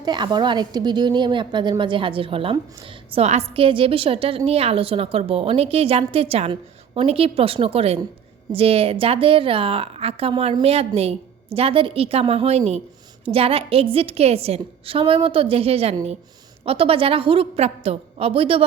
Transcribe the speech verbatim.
আবারও আরেকটি ভিডিও নিয়ে আমি আপনাদের মাঝে হাজির হলাম। সো আজকে যে বিষয়টা নিয়ে আলোচনা করব, অনেকেই জানতে চান, অনেকেই প্রশ্ন করেন যে যাদের আকামার মেয়াদ নেই, যাদের ইকামা হয়নি, যারা এক্সিট খেয়েছেন, সময় মতো দেশে যাননি, অথবা যারা হুরুপ প্রাপ্ত অবৈধ